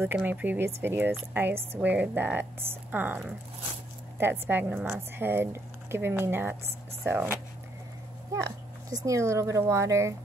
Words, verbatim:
Look at my previous videos, I swear that um, that sphagnum moss had given me gnats, so yeah, just need a little bit of water.